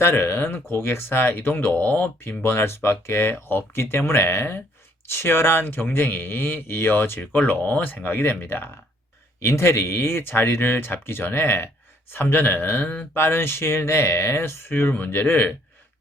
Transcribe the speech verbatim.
따른 고객사 이동도 빈번할 수밖에 없기 때문에 치열한 경쟁이 이어질 걸로 생각이 됩니다. 인텔이 자리를 잡기 전에 삼전은 빠른 시일 내에 수율 문제를